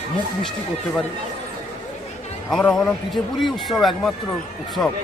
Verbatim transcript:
মুখ মিষ্টি করতে পারি। আমরা ভাবলাম পিঠেপুলি উৎসব একমাত্র উৎসব